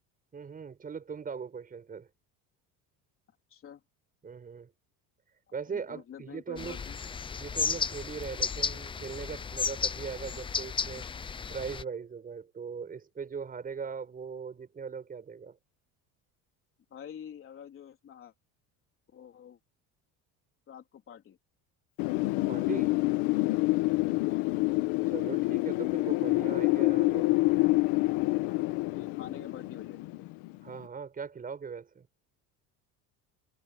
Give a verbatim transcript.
हम्म हम्म, चलो तुम दागो क्वेश्चन फिर। अच्छा। हम्म हम्म। वैसे ठीक है, अब मतलब मैं ये तो हम लोग बनवाता हूँ। ये तो हम लोग खेल ही रहे, लेकिन खेलने का मज़ा तभी आएगा जब कोई इसमें प्राइज वाइज होगा। तो इस पे जो हारेगा वो जीतने वाले को क्या देगा? भाई अगर जो इसमें हार, वो रात को पार्टी। पार्टी? चलो ठीक है, तो फिर वो बढ़िया आइडिया है। ये खाने की पार्टी हो जाएगी। हाँ हाँ, क्या खिलाओगे वैसे?